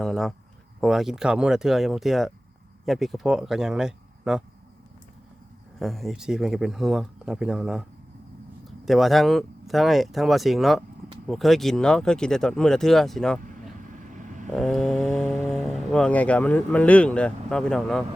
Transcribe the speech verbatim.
เนาะเพราะว่ากินข้าวมื้อละเทื่อยังบางเทื่อญาติพี่กระเพาะกันยังได้เนาะอ่า เอฟ ซี เพิ่นก็เป็นห่วงเนาะพี่น้องเนาะแต่ว่าทั้งทั้งไอ้ทั้งบ่สิงเนาะบ่เคยกินเนาะเคยกินแต่ตอนมื้อละเทื่อสิเนาะเออว่าไงก็มันมันลื่นเด้อเนาะพี่น้องเนาะ